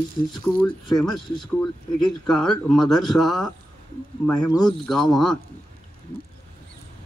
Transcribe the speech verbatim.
School, famous school. It is called Madrasa Mahmud Gawan.